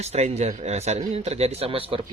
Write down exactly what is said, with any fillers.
Stranger. Nah, saat ini yang terjadi sama Scorpio